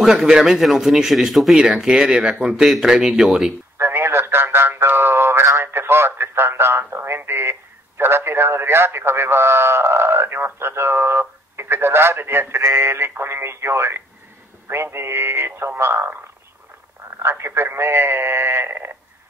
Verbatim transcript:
Luca che veramente non finisce di stupire, anche ieri era con te tra i migliori. Danilo sta andando veramente forte, sta andando, quindi già la Tirreno Adriatico aveva dimostrato di pedalare, di essere lì con i migliori, quindi insomma anche per me